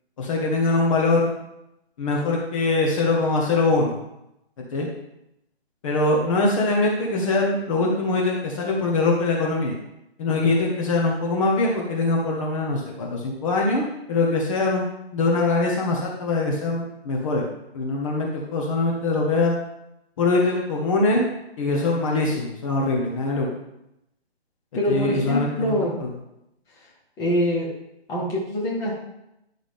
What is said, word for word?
O sea, que tengan un valor mejor que cero coma cero uno, ¿cachai? Pero no necesariamente que sean los últimos ítems que salen porque rompe la economía, sino que ítems que sean un poco más viejos, que tengan por lo menos, no sé, cuatro o cinco años, pero que sean de una rareza más alta para que sean mejores. Porque normalmente el juego solamente dropea puros ítems comunes y que son malísimos, son horribles, nadie lo usa. Pero por ¿Cachai? Que solamente es ejemplo, eh, aunque tú tengas